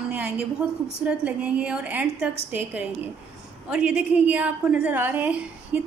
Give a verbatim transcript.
सामने आएंगे, बहुत खूबसूरत लगेंगे और एंड तक स्टे करेंगे। और ये देखें, ये आपको नज़र आ रहा है, ये